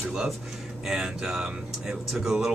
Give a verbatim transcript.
Love, and um, it took a little